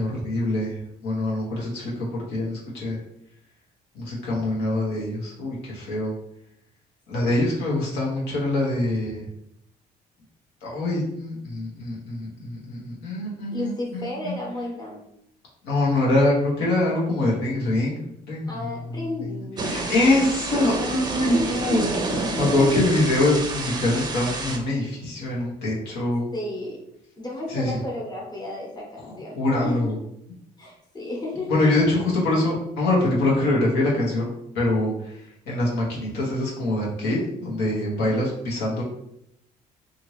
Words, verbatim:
horrible. Bueno, a lo mejor eso explica por qué ya no escuché música muy nueva de ellos. Uy, qué feo. La de ellos que me gustaba mucho era la de... Ay, Lucifer era bueno. No, no era, creo que era algo como de Ring Ring. Ring, ah, Ring Ring. ¡Eso! Me acuerdo que el video musical estaba en un edificio, en un techo. Sí, yo me sé sí, la sí. coreografía de esa canción. Júralo. Sí. Bueno, yo de hecho justo por eso, no me aprendí por la coreografía de la canción, pero en las maquinitas esas como de arcade, donde bailas pisando